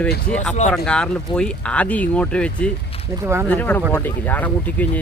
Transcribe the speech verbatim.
വെച്ച് അപ്പുറം കാറിൽ പോയി ആദ്യം ഇങ്ങോട്ട് വെച്ച് എന്നിട്ട് വേണം പോട്ടേക്കില്ല ആടെ കൂട്ടിക്ക്